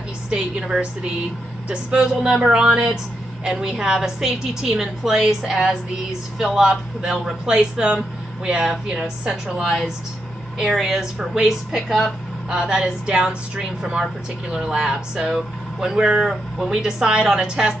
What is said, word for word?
State University disposal number on it, and we have a safety team in place. As these fill up, they'll replace them. We have, you know, centralized areas for waste pickup uh, that is downstream from our particular lab. So when we're when we decide on a test